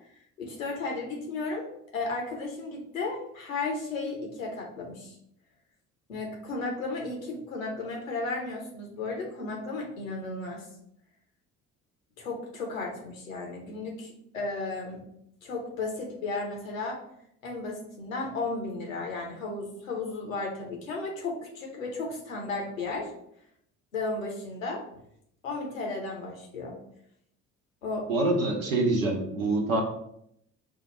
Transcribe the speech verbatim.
üç dört aydır gitmiyorum. Ee, arkadaşım gitti. Her şey ikiye katlamış. Yani konaklama, iyi ki konaklamaya para vermiyorsunuz bu arada. Konaklama inanılmaz. Çok çok artmış yani. Günlük e, çok basit bir yer mesela en basitinden on bin lira. Yani havuz havuzu var tabii ki ama çok küçük ve çok standart bir yer. Dağın başında. on bin T L'den başlıyor. O... Bu arada şey diyeceğim. Bu